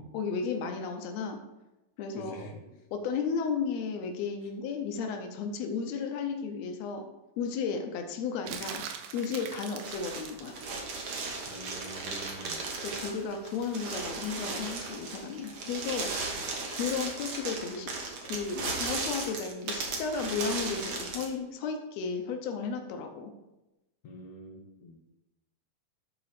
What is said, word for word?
거기 외계인 많이 나오잖아. 그래서 그지? 어떤 행성의 외계인인데 이 사람이 전체 우주를 살리기 위해서 우주에, 그러니까 지구가 아니라 우주의 반을 없애버리는 거야. 음, 그래서 자기가 구원자라고 생각을 했어, 이 사람이. 그래서 그런 표시를 그, 그 허수아비가 있는데 십자가 모양으로 서, 서 있게 설정을 해놨더라고. 음.